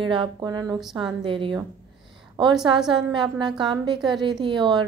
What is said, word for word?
भीड़ आपको ना नुकसान दे रही हो। और साथ साथ मैं अपना काम भी कर रही थी और